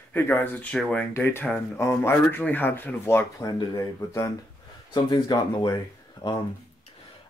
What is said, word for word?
Hey guys, it's Jay Wang, day ten. Um, I originally had a vlog planned today, but then some things got in the way. Um,